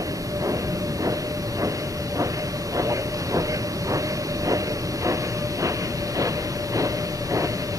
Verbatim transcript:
(no speech)